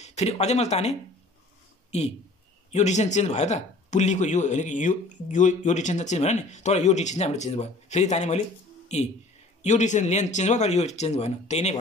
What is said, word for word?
फेरि अझै मैले ताने यी यो डिसिसन चेन्ज भयो त पुल्लीको यो यो यो यो डिसिसन चेन्ज भयो नि तर यो डिसिसन चाहिँ हाम्रो चेन्ज भयो फेरि ताने मैले यी यो डिसिसन लेन्थ चेन्ज भयो तर यो चेन्ज भएन त्यही नै